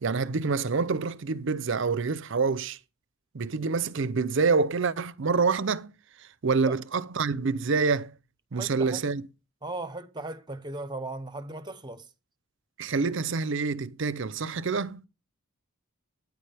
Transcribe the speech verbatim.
يعني هديك مثلا، وانت بتروح تجيب بيتزا او رغيف حواوشي، بتيجي ماسك البيتزاية واكلها مرة واحدة، ولا لا، بتقطع البيتزاية حته حته. مثلثات؟ اه، حته حته كده طبعا لحد ما تخلص. خليتها سهل ايه تتاكل، صح كده؟